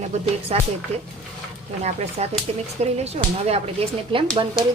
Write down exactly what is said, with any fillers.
ને બધું એક સાથે જ છે તો એને આપણે સાથે જ મિક્સ કરી લઈશું અને હવે આપણે ગેસની ફ્લેમ બંધ કરી